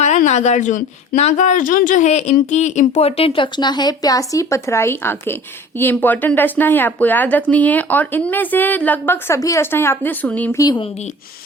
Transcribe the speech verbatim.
हमारा नागार्जुन। नागार्जुन जो है इनकी इम्पोर्टेंट रचना है प्यासी पथराई आंखें। ये इम्पोर्टेंट रचना है, आपको याद रखनी है और इनमें से लगभग सभी रचनाएं आपने सुनी भी होंगी।